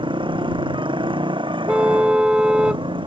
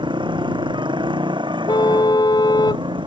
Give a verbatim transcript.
(no speech)